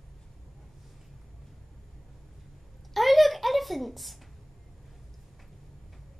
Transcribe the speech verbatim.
Oh look, elephants!